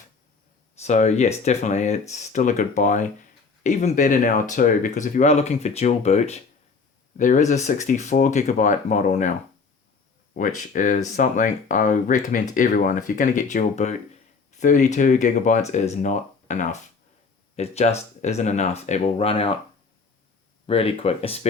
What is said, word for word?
So yes, definitely, it's still a good buy. Even better now too, because if you are looking for dual boot, there is a sixty-four gigabyte model now, which is something I recommend to everyone. If you're going to get dual boot, thirty-two gigabytes is not enough. It just isn't enough. It will run out really quick, especially